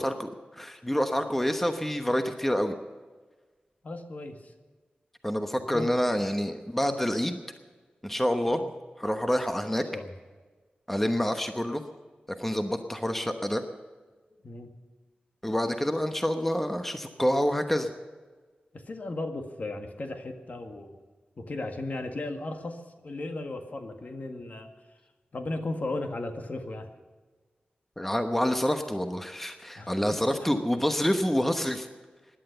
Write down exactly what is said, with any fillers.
اسعار بيقولوا اسعار كويسه وفي فرايتي كتير قوي. خلاص كويس. فانا بفكر ان انا يعني بعد العيد ان شاء الله هروح رايح على ان شاء هناك، الله. الم عفشي كله، اكون ظبطت حوار الشقه ده، مم. وبعد كده بقى ان شاء الله اشوف القاعه وهكذا. بس تسأل برضه في يعني في كذا حتة و... وكده عشان يعني تلاقي الأرخص اللي يقدر يوفر لك، لأن ال... ربنا يكون في عونك على تصرفه يعني. ع- وعلى اللي صرفته والله على اللي صرفته وبصرفه وهصرف.